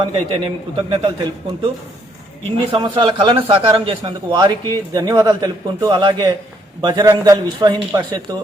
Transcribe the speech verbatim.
అయితే నేను కృతజ్ఞతలు తెలుపుకుంటూ ఇన్ని సంవత్సరాల కళను సాకారం చేసినందుకు వారికి ధన్యవాదాలు తెలుపుకుంటూ అలాగే బజరంగ్ దళ్, విశ్వ హిందూ పరిషత్